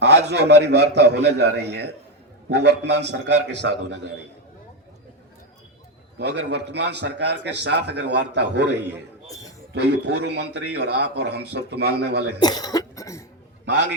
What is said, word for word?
आज जो हमारी वार्ता होने जा रही है वो वर्तमान सरकार के साथ होने जा रही है। तो अगर वर्तमान सरकार के साथ अगर वार्ता हो रही है तो ये पूर्व मंत्री और आप और हम सब तो मांगने वाले हैं। मांग